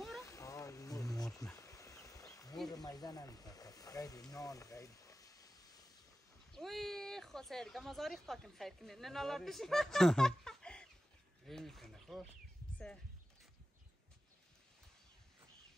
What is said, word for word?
मोर ना मोर मैदान غيري نون غيري وي خسر كما زاريخ طاكن خير كنا نلا بشي ايه كنا خوش سه